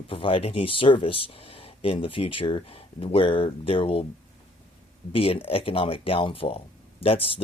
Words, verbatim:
provide any service in the future where there will be an economic downfall. That's